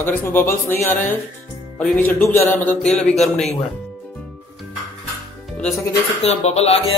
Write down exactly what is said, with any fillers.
अगर इसमें बबल्स नहीं आ रहे हैं और ये नीचे डूब जा रहा है मतलब तेल अभी गर्म नहीं हुआ है। तो जैसा कि देख सकते हैं बबल आ गया